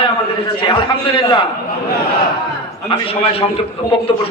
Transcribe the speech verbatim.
আমাদের কাছে আলহামদুলিল্লাহ। আমি সময় সংক্ষিপ্ত বক্তব্য